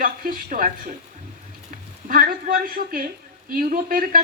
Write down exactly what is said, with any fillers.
যথেষ্ট আছে। ভারতবর্ষকে ইউরোপের কাছে